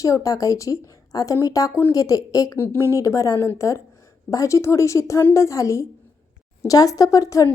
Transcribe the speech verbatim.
शेव टाकायची. आता मी टाकून घेते एक मिनिटभरानंतर. भाजी थोडीशी थंड झाली, जास्त पण थंड